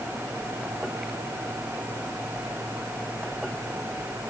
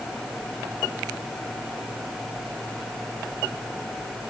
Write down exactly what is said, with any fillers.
(no speech)